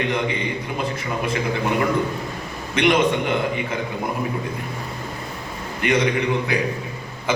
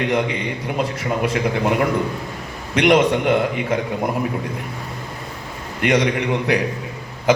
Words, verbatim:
ಹೀಗಾಗಿ ಧರ್ಮ ಶಿಕ್ಷಣ ಅವಶ್ಯಕತೆ ಮನಗಂಡು ಬಿಲ್ಲವ ಸಂಘ ಈ ಕಾರ್ಯಕ್ರಮವನ್ನು ಹಮ್ಮಿಕೊಂಡಿದೆ. ಈಗಾಗಲೇ ಹೇಳಿರುವಂತೆ